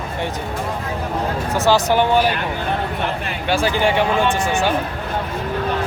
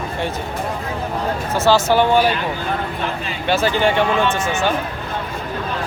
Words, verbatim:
এই যে চাচা আসসালামু আলাইকুম, বেচা কিনা কেমন হচ্ছে চাচা?